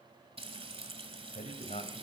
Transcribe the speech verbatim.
Jadi